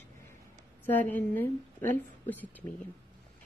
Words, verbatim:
صار عنا ألف وستمية.